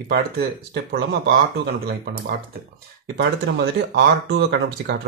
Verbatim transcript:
இப்போ அடுத்து ஸ்டெப் போடலாமா? அப்போ ஆர் டூ கண்டுபிடிக்கலாம். இப்போ நம்ம அடுத்து இப்போ அடுத்து நம்ம வந்துட்டு ஆர் டூவை கண்டுபிடிச்சி காட்டுறோம்.